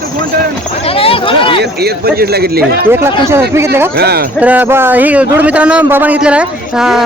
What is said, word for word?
एक पंचवीस ला घेतली एक लाख पंचवीस रुपये घेतले का तर हे जोड मित्रांनो बाबाने घेतलेला आहे